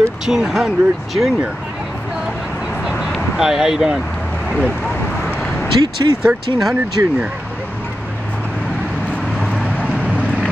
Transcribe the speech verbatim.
thirteen hundred Junior. Hi, how you doing? Good. G T thirteen hundred Junior.